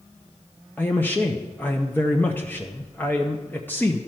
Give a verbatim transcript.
I am ashamed. I am very much ashamed. I am exceeding